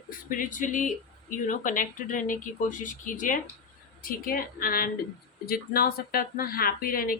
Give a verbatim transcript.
Spiritually you know connected रहने की कोशिश कीजिए, ठीक है। एंड जितना हो सकता है उतना हैप्पी रहने